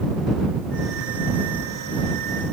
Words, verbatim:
(no speech)